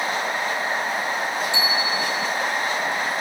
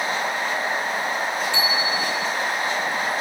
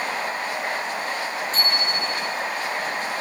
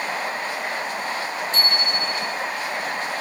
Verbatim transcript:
(no speech)